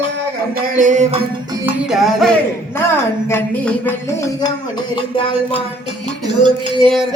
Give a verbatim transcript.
கண்களே வந்திடாதே நான் கண்ணி வெள்ளிகம் நெறிந்தால் மாண்டிடுவீர்